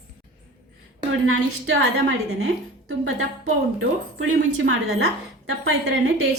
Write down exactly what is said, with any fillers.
ನೋಡಿ ನಾನು ಇಷ್ಟು ಹದ ಮಾಡಿದ್ದೇನೆ. ತುಂಬ ದಪ್ಪ ಉಂಟು, ಪುಳಿ ಮುಂಚಿ ಮಾಡೋದಲ್ಲ, ದಪ್ಪ ಈ ಥರನೇ ಟೇಸ್ಟ್